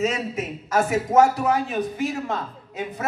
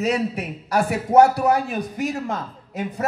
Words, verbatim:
Hace cuatro años firma en Francia.